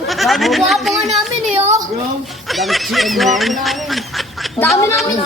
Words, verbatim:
Dami po nga namin eh, oh. Dami namin.